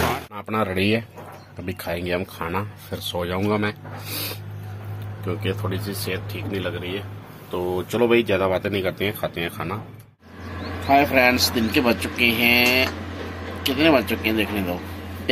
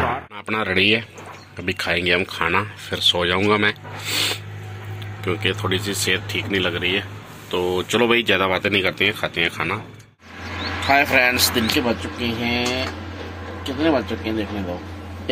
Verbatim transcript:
अपना रेडी है, अभी खाएंगे हम खाना, फिर सो जाऊंगा मैं क्योंकि थोड़ी सी सेहत ठीक नहीं लग रही है। तो चलो भाई ज़्यादा बातें नहीं करते हैं, खाते हैं खाना। हाय फ्रेंड्स, दिन के बज चुके हैं, कितने बज चुके हैं देखने दो।